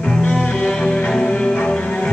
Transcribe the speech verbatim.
(no speech)